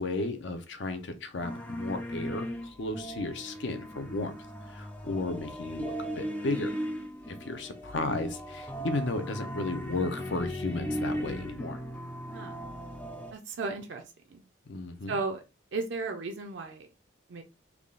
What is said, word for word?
way of trying to trap more air close to your skin for warmth, or making you look a bit bigger if you're surprised, even though it doesn't really work for humans that way anymore. Huh. That's so interesting. hmm So, is there a reason why ma-